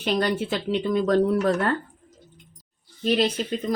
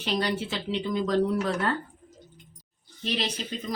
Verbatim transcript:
शेंगांची चटणी तुम्ही बनवून बघा। ही रेसिपी तुम्हाला